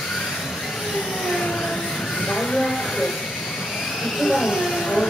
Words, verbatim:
マイアップいちばん